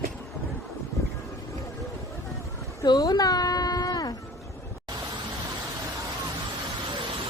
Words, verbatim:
도훈아.